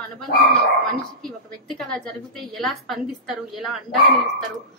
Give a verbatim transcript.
అనుబంధం ఉన్న ఒక మనిషికి ఒక వ్యక్తికి అలా జరిగితే ఎలా స్పందిస్తారు, ఎలా అండగా నిలుస్తారు